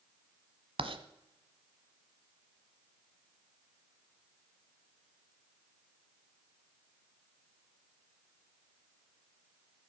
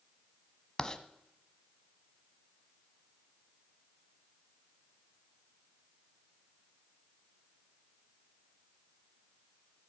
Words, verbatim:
(no speech)